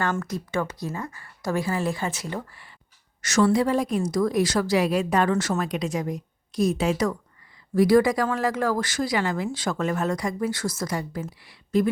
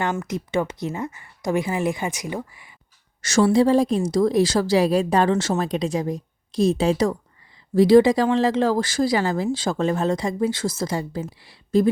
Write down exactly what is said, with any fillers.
নাম টিপটপ কিনা, তবে এখানে লেখা ছিল। সন্ধেবেলা কিন্তু এইসব জায়গায় দারুণ সময় কেটে যাবে, কি তাই তো? ভিডিওটা কেমন লাগলো অবশ্যই জানাবেন। সকলে ভালো থাকবেন, সুস্থ থাকবেন। বিভিন্ন